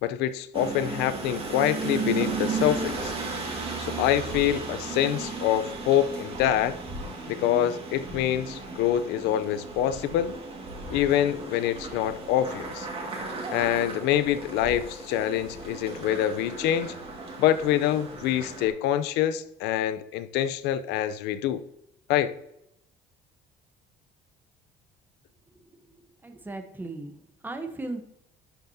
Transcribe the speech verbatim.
but if it's often happening quietly beneath the surface. So I feel a sense of hope in that because it means growth is always possible, even when it's not obvious. And maybe the life's challenge isn't whether we change, but whether we stay conscious and intentional as we do. Right? Exactly. I feel